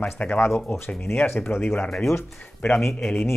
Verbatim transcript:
más acabado o semi-near, siempre lo digo en las reviews, pero a mí el inicio